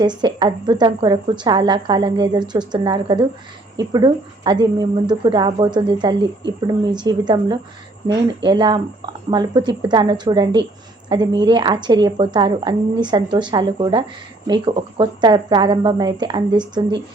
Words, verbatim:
చేసే అద్భుతం కొరకు చాలా కాలంగా ఎదురు చూస్తున్నారు కదా. ఇప్పుడు అది మీ ముందుకు రాబోతుంది తల్లి. ఇప్పుడు మీ జీవితంలో నేను ఎలా మలుపు తిప్పుతానో చూడండి, అది మీరే ఆశ్చర్యపోతారు. అన్ని సంతోషాలు కూడా మీకు ఒక కొత్త ప్రారంభం అయితే అందిస్తుంది.